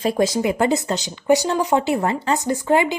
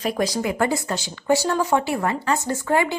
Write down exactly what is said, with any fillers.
question paper discussion. Question number forty-one, as described in